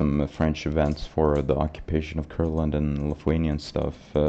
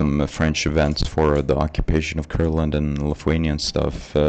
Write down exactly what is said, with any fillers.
some French events for the occupation of Courland and Lithuanian stuff. Uh,